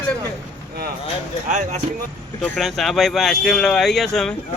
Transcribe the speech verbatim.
તો ફ્રેન્ડ્સ આ ભાઈ પણ આઈસ્ક્રીમ લેવા આવી ગયા છો અમે